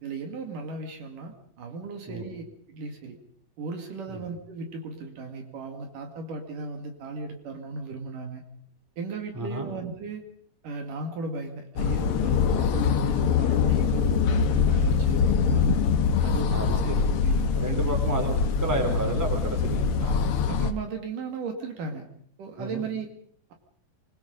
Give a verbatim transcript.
இதுல என்ன ஒரு நல்ல விஷயம்னா, அவங்களும் சரி, ம். எங்க வீட்லயும் சரி, ஒரு சிலத ம். வந்து விட்டு குடுத்துக்கிட்டாங்க. இப்போ அவங்க தாத்தா, பாட்டி தான் வந்து தாலி எடுத்து தரணும்னு விரும்புனாங்க. எங்க ஆஹா. வீட்லயும் வந்து அ நான் கூட பயந்தேன். ஐயோ! நம்ம கோயிலுக்கு போனாலுமே எங்களுக்கு ஒரு தங்கச்சி வருவாங்களா? அது ஒரு அது மாதிரி சரி. இருக்குமே! ரெண்டு பக்கமும் அது சிக்கலாயிறக்கூடாதுல்ல அப்புறம் கடைசில. அப்புறம் பார்த்துக்கிட்டீங்கன்னா, ஆனா ஒத்துக்கிட்டாங்க. இப்போ அதே ம்ஹ்ம். மாரி